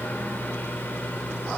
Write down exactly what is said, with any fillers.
(no speech)